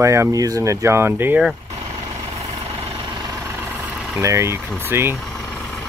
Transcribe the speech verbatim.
I'm using a John Deere, and there you can see